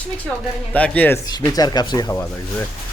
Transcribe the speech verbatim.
Śmieci ogarniemy. Tak jest, śmieciarka przyjechała, także